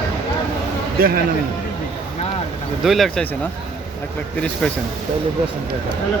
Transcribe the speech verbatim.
দেখেন আমি দুই লাখ চাইছে না, এক লাখ তিরিশ কইছেন।